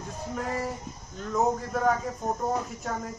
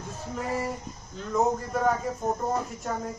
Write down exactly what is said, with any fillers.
जिसमें लोग इधर आके फोटो खिंचाने